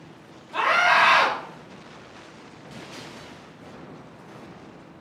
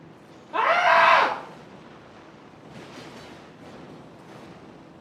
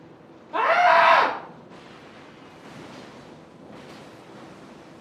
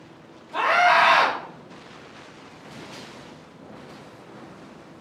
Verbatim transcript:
(no speech)